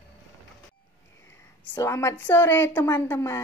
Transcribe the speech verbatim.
Selamat sore teman-teman.